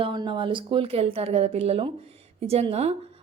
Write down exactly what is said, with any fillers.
ఉన్న వాళ్ళు స్కూల్కి వెళ్తారు కదా పిల్లలు, నిజంగా